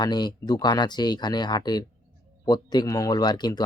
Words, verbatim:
মানে দোকান আছে এখানে হাটের প্রত্যেক মঙ্গলবার কিন্তু